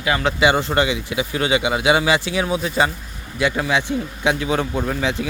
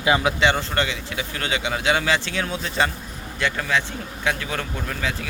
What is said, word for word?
এটা আমরা তেরোশো টাকা দিচ্ছি। এটা ফিরোজা কালার। যারা ম্যাচিংয়ের মধ্যে চান যে একটা ম্যাচিং কাঞ্জিবরম পরবেন, ম্যাচিং